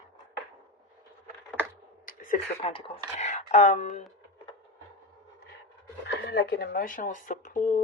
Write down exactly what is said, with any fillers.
Six of Pentacles. Um, kind of like an emotional support.